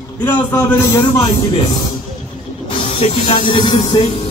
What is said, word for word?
Biraz daha böyle yarım ay gibi şekillendirebilirsek